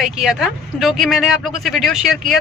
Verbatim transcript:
था, जो कि मैंने आप लोगों से वीडियो शेयर किया